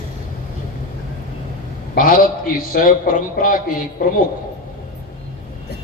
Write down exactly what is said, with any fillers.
भारत की शैव परंपरा की प्रमुख